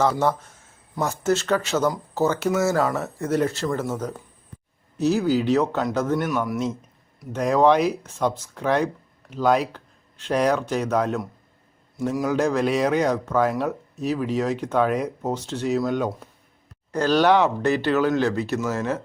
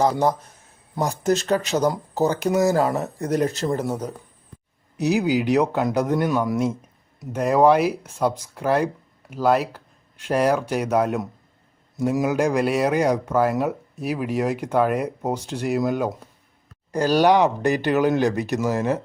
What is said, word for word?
ഉണ്ടാകുന്ന മസ്തിഷ്കക്ഷതം കുറയ്ക്കുന്നതിനാണ് ഇത് ലക്ഷ്യമിടുന്നത്. ഈ വീഡിയോ കണ്ടതിന് നന്ദി. ദയവായി സബ്സ്ക്രൈബ്, ലൈക്ക്, ഷെയർ ചെയ്താലും നിങ്ങളുടെ വിലയേറിയ അഭിപ്രായങ്ങൾ ഈ വീഡിയോയ്ക്ക് താഴെ പോസ്റ്റ് ചെയ്യുമല്ലോ. എല്ലാ അപ്ഡേറ്റുകളും ലഭിക്കുന്നതിന്